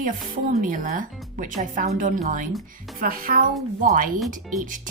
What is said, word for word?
a formula which I found online for how wide each